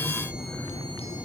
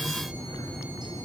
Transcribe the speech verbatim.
(no speech)